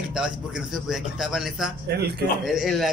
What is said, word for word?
Estaba así porque no se podía quitar Vanessa. ¿El qué? El, el,